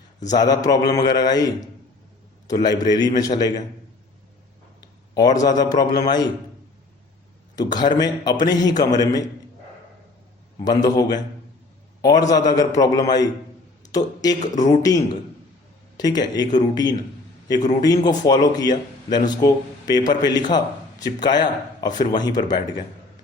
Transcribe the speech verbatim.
ज़्यादा प्रॉब्लम अगर आई तो लाइब्रेरी में चले गए, और ज़्यादा प्रॉब्लम आई तो घर में अपने ही कमरे में बंद हो गए, और ज़्यादा अगर प्रॉब्लम आई तो एक रूटीन, ठीक है, एक रूटीन एक रूटीन को फॉलो किया, देन उसको पेपर पे लिखा, चिपकाया और फिर वहीं पर बैठ गए।